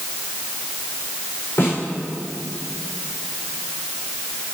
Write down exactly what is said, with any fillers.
(no speech)